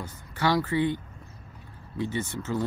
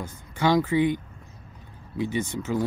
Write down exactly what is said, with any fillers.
concrete. We did some preliminary